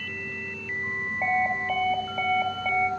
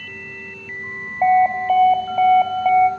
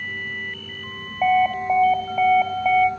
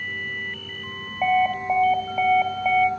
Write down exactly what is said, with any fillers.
(no speech)